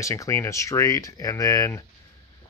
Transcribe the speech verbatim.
nice and clean and straight. And then